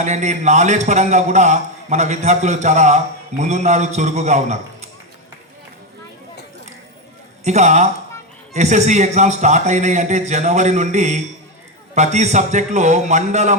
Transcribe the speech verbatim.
అనేది నాలెడ్జ్ పరంగా కూడా మన విద్యార్థులు చాలా ముందున్నారు, చురుకుగా ఉన్నారు. ఇక ఎస్ఎస్సి ఎగ్జామ్ స్టార్ట్ అయినాయి అంటే జనవరి నుండి ప్రతి సబ్జెక్ట్లో మండలం